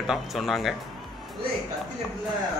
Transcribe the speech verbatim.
சொன்னாங்க.